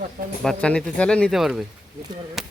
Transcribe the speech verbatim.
বাচ্চা নিতে চাইলে নিতে পারবে।